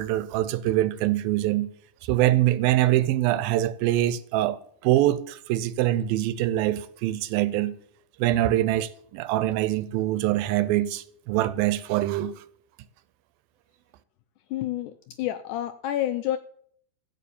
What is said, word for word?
also prevent confusion. So when when everything uh, has a place, uh, both physical and digital life feels lighter. When organized organizing tools or habits work best for you. Hmm, yeah, uh, I enjoy